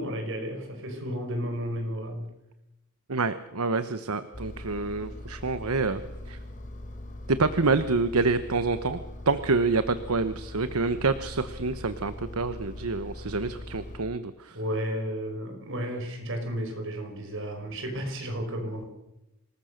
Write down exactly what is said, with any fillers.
Dans la galère, ça fait souvent des moments mémorables. Ouais, ouais, ouais, c'est ça. Donc, euh, franchement, en vrai, euh, c'est pas plus mal de galérer de temps en temps, tant qu'il n'y a pas de problème. C'est vrai que même couchsurfing, ça me fait un peu peur. Je me dis, euh, on sait jamais sur qui on tombe. Ouais, euh, ouais, je suis déjà tombé sur des gens bizarres. Je sais pas si je recommande.